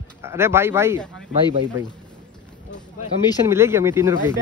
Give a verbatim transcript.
अरे भाई भाई भाई भाई भाई कमीशन मिलेगी हमें तीन रुपए की।